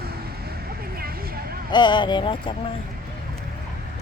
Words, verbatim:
เออเดี๋ยวเราจะมา